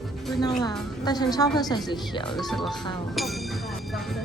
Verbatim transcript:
น่ารักแต่ฉันชอบเธอใส่สีเขียวรู้สึกว่าเข้า